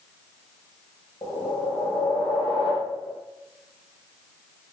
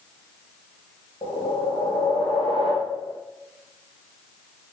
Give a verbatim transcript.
(no speech)